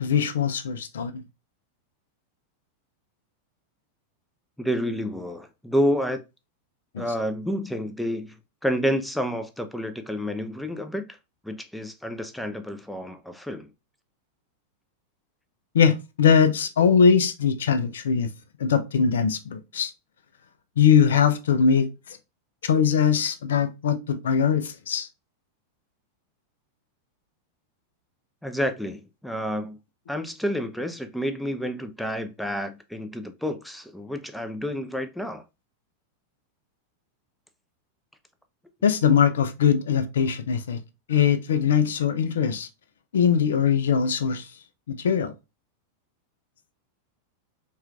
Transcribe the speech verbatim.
visuals were stunning. They really were. Though I uh, do think they condense some of the political maneuvering a bit, which is understandable from a film. Yeah, that's always the challenge with adopting dense books. You have to make choices about what to prioritize. Exactly. Uh, I'm still impressed. It made me want to dive back into the books, which I'm doing right now. That's the mark of good adaptation, I think. It ignites your interest in the original source material.